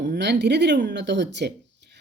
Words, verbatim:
উন্নয়ন ধীরে ধীরে উন্নত হচ্ছে।